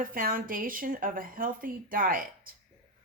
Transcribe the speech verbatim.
the foundation of a healthy diet.